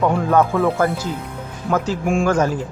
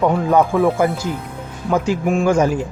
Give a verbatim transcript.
पाहून लाखो लोकांची मती गुंग झाली आहे.